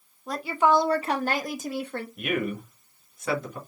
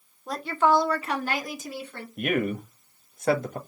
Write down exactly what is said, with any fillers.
Let your follower come nightly to me for... You, said the